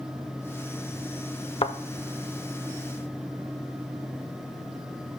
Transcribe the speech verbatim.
(no speech)